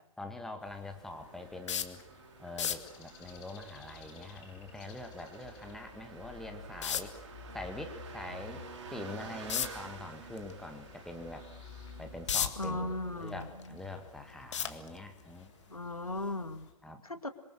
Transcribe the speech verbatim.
ตอนที่เรากำลังจะสอบไปเป็นเด็กแบบในรั้วมหาลัยเงี้ยแต่เลือกแบบเลือกคณะไหมหรือว่าเรียนสายสายวิทย์สายศิลป์อะไรนี้ตอนก่อนขึ้นก่อนจะเป็นแบบไปเป็นสอบเป็นเลือกเลือกสาขาอะไรเงี้ยอ๋อครับขั้นตอน